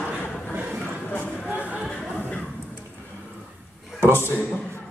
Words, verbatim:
Prosím.